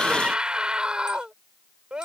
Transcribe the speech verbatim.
(no speech)